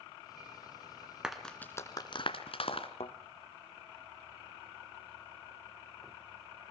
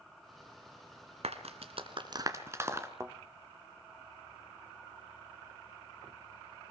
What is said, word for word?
(no speech)